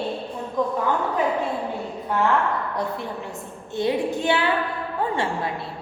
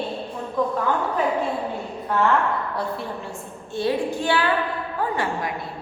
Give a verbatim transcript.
उनको काउंट करके हमने लिखा और फिर हमने उसे ऐड किया और नंबर नेम